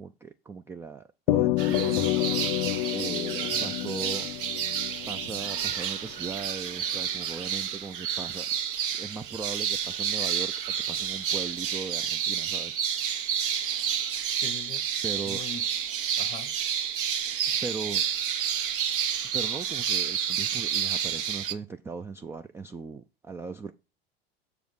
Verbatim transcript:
como que, como que la, todo esto eh, pasó, pasa, pasa en otras ciudades, ¿sabes? Como que obviamente como que pasa, es más probable que pase en Nueva York a que pase en un pueblito de Argentina, ¿sabes? Sí, sí, sí. Pero, ajá. Pero, pero no, como que el punto es que les aparecen estos infectados en su bar, en su, al lado de su